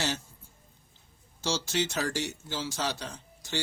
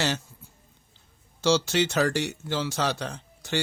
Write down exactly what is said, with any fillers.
हैं तो three thirty जो सा आता है